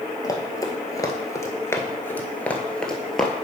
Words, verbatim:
(no speech)